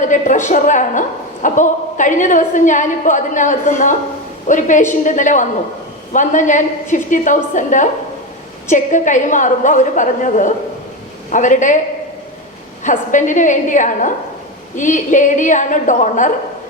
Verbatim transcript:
അതിൻ്റെ ട്രഷററാണ്. അപ്പോൾ കഴിഞ്ഞ ദിവസം ഞാനിപ്പോൾ അതിനകത്തുനിന്ന് ഒരു പേഷ്യൻ്റ് ഇന്നലെ വന്നു വന്ന് ഞാൻ ഫിഫ്റ്റി തൗസൻഡ് ചെക്ക് കൈമാറുമ്പോൾ അവർ പറഞ്ഞത് അവരുടെ ഹസ്ബൻഡിന് വേണ്ടിയാണ്, ഈ ലേഡിയാണ് ഡോണർ,